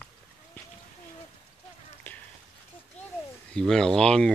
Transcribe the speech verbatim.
He went a long